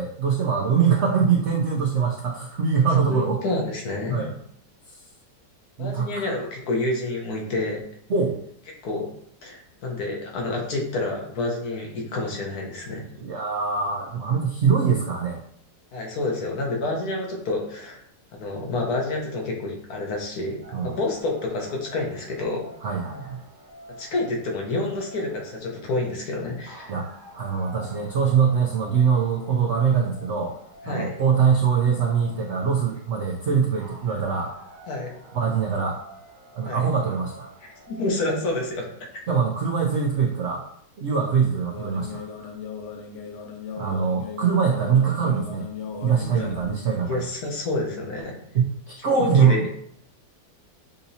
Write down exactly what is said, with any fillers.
どうしてもあの海側に点々としてました。海側のところ。そういうことなんですね。はい。バージニアには結構友人もいて、結構、なんで、あの、あっち行ったらバージニアに行くかもしれないですね。いやー、あの広いですからね。はい、そうですよ。なんで、バージニアもちょっと、あの、まあ、バージニアって言っても結構あれだし、まあ、ボストンとかそこ近いんですけど、はい、近いって言っても日本のスケールからしたらちょっと遠いんですけどね。いや、あの、私ね、調子乗ってね、その義理の弟アメリカなんですけど、はい、大谷翔平さん見に来てからロスまで連れてってくれって言われたら、はい、バージニアから、アホが取れました。そりゃそうですよ。でもあの車で連れてくれって言ったら、You are crazyというのが言われました。あの車やったらみっかかかるんですね。東海岸から西海岸から。いや、そうですよね。飛行機で